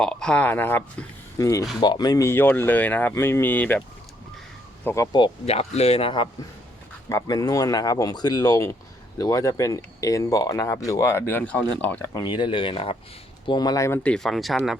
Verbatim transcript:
เบาะผ้านะครับนี่เบาะไม่มีย่นเลยนะครับไม่มีแบบสกปรกยับเลยนะครับปรับเป็นนวลนะครับผมขึ้นลงหรือว่าจะเป็นเอนเบาะนะครับหรือว่าเลื่อนเข้าเลื่อนออกจากตรงนี้ได้เลยนะครับพวงมาลัยมันติฟังก์ชันนะ